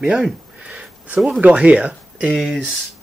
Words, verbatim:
my own. So what we've got here is